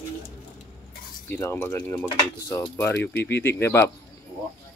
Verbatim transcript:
Pinakamagaling na magluto sa Barrio Pipitik, ne Bab?